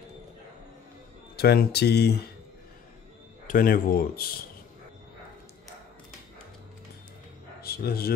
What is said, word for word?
twenty, twenty volts. So let's just